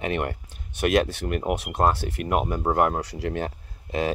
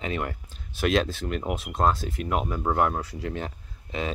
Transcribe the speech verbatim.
Anyway, so yeah, this is going to be an awesome class. If you're not a member of iMotion Gym yet, uh,